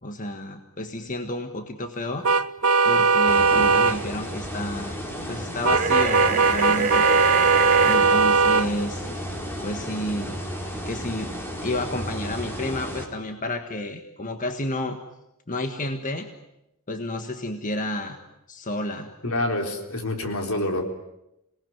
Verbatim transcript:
O sea, pues sí siento un poquito feo, porque ahorita mi piano está, pues está vacío, literalmente. Entonces, pues sí, que si iba a acompañar a mi prima, pues también para que, como casi no, no hay gente, pues no se sintiera sola. Claro, es, es mucho más doloroso.